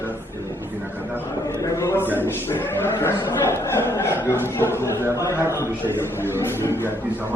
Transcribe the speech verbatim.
Bugüne kadar gelmiştir. Şu görmüş olduğunuz yerde her türlü şey yapılıyor. Geldiği zaman